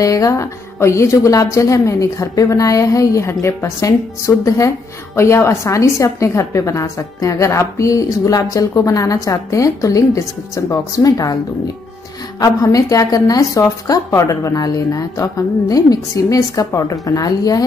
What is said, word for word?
और ये जो गुलाब जल है मैंने घर पे बनाया है, ये हंड्रेड परसेंट शुद्ध है और ये आप आसानी से अपने घर पे बना सकते हैं। अगर आप भी इस गुलाब जल को बनाना चाहते हैं तो लिंक डिस्क्रिप्शन बॉक्स में डाल दूंगी। अब हमें क्या करना है, सौंफ का पाउडर बना लेना है। तो अब हमने मिक्सी में इसका पाउडर बना लिया है।